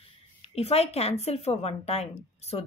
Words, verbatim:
If I cancel for one time, so